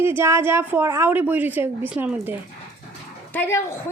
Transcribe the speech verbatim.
যা যা ফর আউরি বই রয়েছে বিছনার মধ্যে তাই